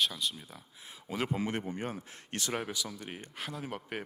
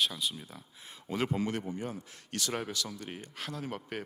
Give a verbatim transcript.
않습니다. 오늘 본문에 보면 이스라엘 백성들이 하나님 앞에